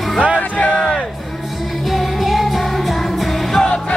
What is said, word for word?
再见。